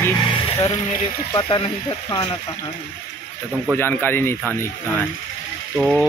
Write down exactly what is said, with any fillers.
Sir मेरे को पता नहीं था थाना कहाँ है। तो तुमको जानकारी नहीं था नहीं कहाँ है तो